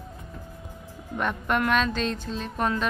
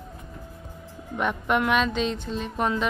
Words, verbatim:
बापा माँ देइथिले पंद्रह